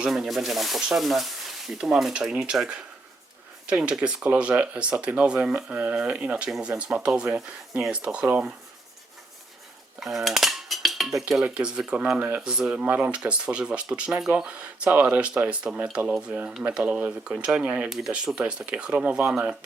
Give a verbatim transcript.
nie będzie nam potrzebne. I tu mamy czajniczek. Czajniczek jest w kolorze satynowym, inaczej mówiąc matowy, nie jest to chrom. Dekielek jest wykonany z marączkę z tworzywa sztucznego, cała reszta jest to metalowy, metalowe wykończenie. Jak widać tutaj jest takie chromowane.